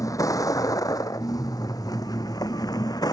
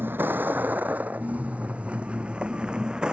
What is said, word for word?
(no speech)